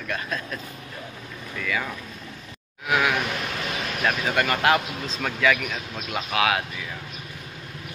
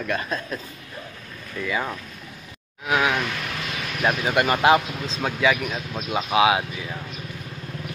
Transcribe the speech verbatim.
Guys. Ayan. Uh, lapit na tayo matapos mag-jogging at maglakad. Ayan.